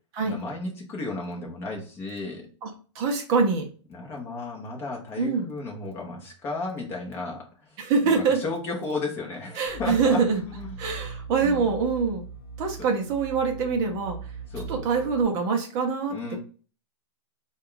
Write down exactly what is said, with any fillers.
そんなはい。毎日来るようなもんでもないし、あ、確かに。なら、まあ、まだ台うん。風の方がマシかみたいな、もうなんか消去法ですよね。あ、でも、うん、確かそにそう言われてみれば、ちょっとそうそう。台風の方がマシかなって。うん。